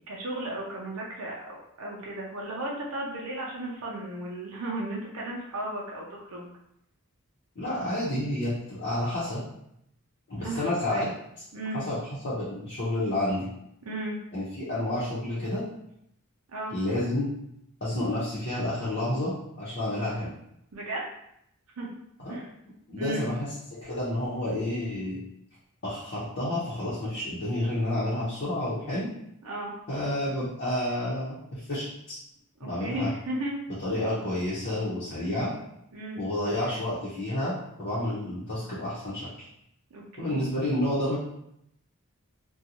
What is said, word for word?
كشغل أو كمذاكرة أو أو كده، والّا هو أنت بتقعد بالليل عشان الfun وال وإن أنت تكلم صحابك أو تخرج؟ لأ عادي، هي بتبقى على حسب، بس أنا حسب ساعات إيه؟ إمم. حسب حسب الشغل اللي عندي، إمم. يعني في أنواع شغل كده آه. لازم أزنق نفسي فيها لآخر لحظة عشان أعملها حلو. بجد؟ آه، لازم إمم. أحس كده إن هو إيه، أخرتها فخلاص ما فيش قدامي غير إن أنا أعملها بسرعة وحلو، آه. فبابقى efficient، أوكي. باعملها بطريقة كويسة وسريعة، إمم. وما باضيّعش وقت فيها، فباعمل الtask بأحسن شكل، أوكي. فبالنسبة لي النوع ده